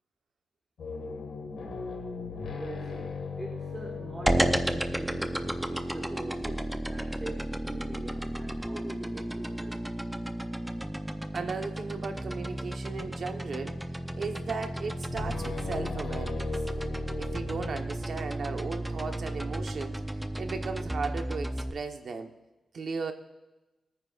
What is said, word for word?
Yes, it's uh, not just a skill, it's a relationship that shapes who we are and how we relate to others. Another thing about communication in general is that it starts with self awareness. If we don't understand our own thoughts and emotions, it becomes harder to express them clearly